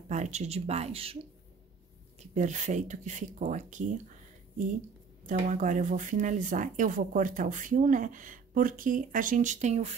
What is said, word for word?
parte de baixo. Que perfeito que ficou aqui. E, então, agora eu vou finalizar. Eu vou cortar o fio, né? Porque a gente tem o